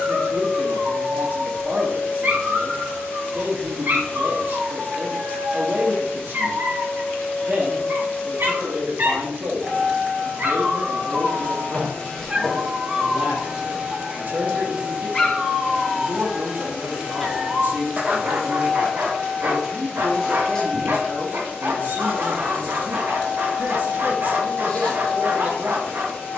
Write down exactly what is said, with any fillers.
The curriculum has a farther safeguard. Children use gloves or sprays away if it's needed. Then they took away the spine shoulder and gave her an old-world frock. Lastly, they turned her into the kitchen. The door goes on the other side, the sink is right behind it. There are three boys standing in the house, and the sink next to us too. Prince, Prince, look ahead, all the way round.